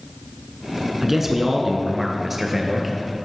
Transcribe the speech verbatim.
I guess we all do, remarked Mister Fenwick.